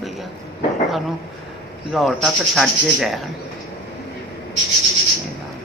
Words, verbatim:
ਤੁਹਾਨੂੰ ਲਾਹੌਰ ਤੱਕ ਛੱਡ ਕੇ ਗਏ ਹਨ।